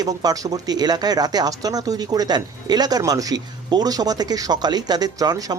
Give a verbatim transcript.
এবং পার্শ্ববর্তী এলাকায় রাতে আস্তানা তৈরি করে দেন এলাকার মানুষই। পৌরসভা থেকে সকালেই তাদের ত্রাণ